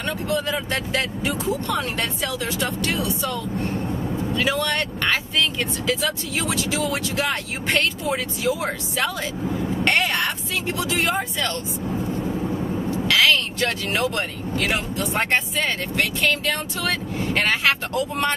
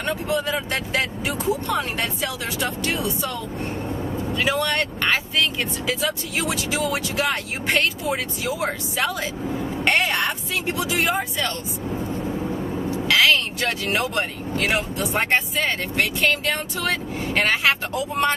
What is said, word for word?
I know people that are that, that do couponing that sell their stuff too. So you know what? I think it's it's up to you what you do with what you got. You paid for it, it's yours. Sell it. Hey, I've seen people do yard sales. I ain't judging nobody. You know, just like I said, if it came down to it and I have to open my